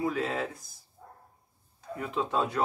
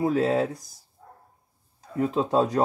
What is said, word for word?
mulheres e o total de